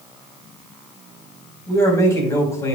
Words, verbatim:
We are making no claim